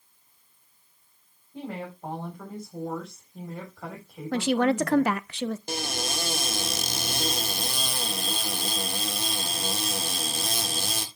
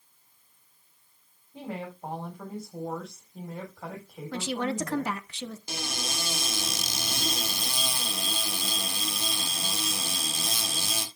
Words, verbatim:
He may have fallen from his horse. He may have cut a caper. When she wanted to come back, she was...